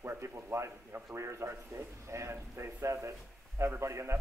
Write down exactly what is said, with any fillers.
where people's lives, you know, careers are at stake, and they said that everybody in that